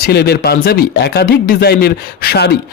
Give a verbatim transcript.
ছেলেদের পাঞ্জাবি, একাধিক ডিজাইনের শাড়ি,